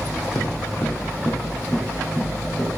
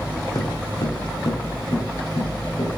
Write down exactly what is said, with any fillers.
(no speech)